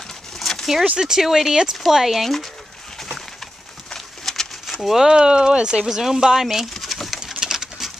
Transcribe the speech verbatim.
Here's the two idiots playing. Whoa, as they zoom by me.